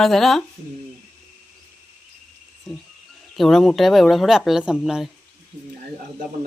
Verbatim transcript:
आहे ना, केवढा मोठा आहे बा, एवढा थोडा आपल्याला संपणार आहे. अर्धा पण